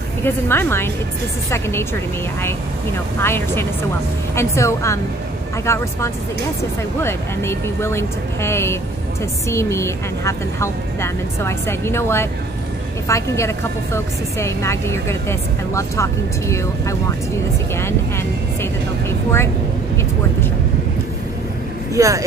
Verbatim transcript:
Because in my mind, it's this is second nature to me. I, you know, I understand it so well. And so um, I got responses that yes, yes, I would. And they'd be willing to pay to see me and have them help them. And so I said, you know what? If I can get a couple folks to say, Magda, you're good at this. I love talking to you. I want to do this again, and say that they'll pay for it. It's worth the trip. Yeah.